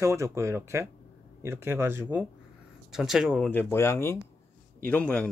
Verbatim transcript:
태워줬고요. 이렇게 이렇게 해가지고 전체적으로 이제 모양이 이런 모양이